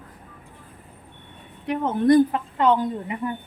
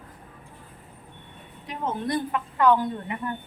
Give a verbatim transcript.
เจ้าของนึ่งฟักทองอยู่นะคะ